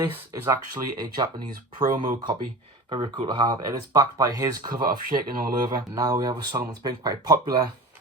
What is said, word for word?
This is actually a Japanese promo copy. Very cool to have. It is backed by his cover of Shaking All Over. Now we have a song that's been quite popular